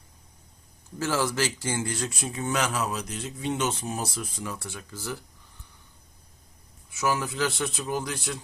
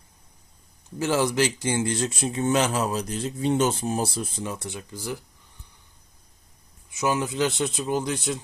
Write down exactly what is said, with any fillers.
Biraz bekleyin diyecek. Çünkü merhaba diyecek. Windows'un masa üstüne atacak bizi. Şu anda flash açık olduğu için